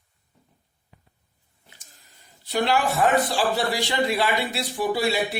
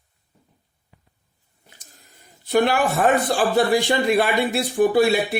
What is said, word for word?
So now Hertz's observation regarding this photoelectric